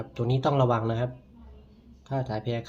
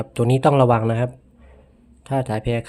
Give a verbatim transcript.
ตัวนี้ต้องระวังนะครับถ้าถ่ายแพร่